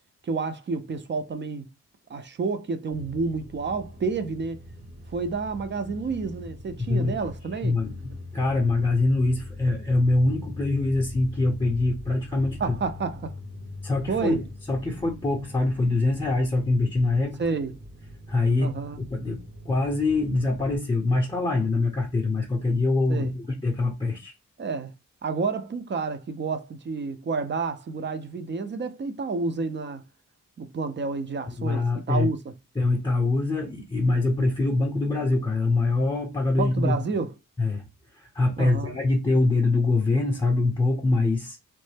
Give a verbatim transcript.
que eu acho que o pessoal também achou que ia ter um boom muito alto, teve, né? Foi da Magazine Luiza, né? Você tinha Hum, delas também? ma- Cara, Magazine Luiza é, é o meu único prejuízo, assim, que eu perdi praticamente tudo. Só que foi, Foi? só que foi pouco, sabe? Foi duzentos reais só que eu investi na época. Sei. Aí Aham, quase desapareceu. Mas tá lá ainda na minha carteira. Mas qualquer dia eu vou sei. vender aquela peste. É. Agora, para um cara que gosta de guardar, segurar dividendos, você deve ter Itaúsa aí na, no plantel aí de ações. Na, tem, Itaúsa. tem o Itaúsa, e, mas eu prefiro o Banco do Brasil, cara. É o maior pagador de Banco do dividendos. Brasil? É. Apesar Aham, de ter o dedo do governo, sabe? Um pouco, mas